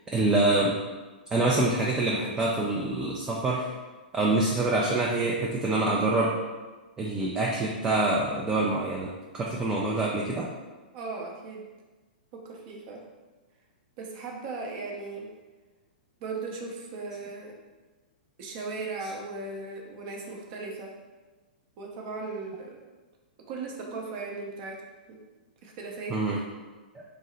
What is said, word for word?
ال- انا مثلا من الحاجات اللي بحبها في السفر او اللي نفسي اسافر عشانها هي حته ان انا اجرب الاكل بتاع دول معينه. فكرت في الموضوع ده قبل كده؟ اه اكيد، فكر فيه فعلا. بس حابة يعني برضه اشوف آه، الشوارع و... وناس مختلفة، وطبعا كل الثقافة يعني بتاعتهم، اختلافات. امم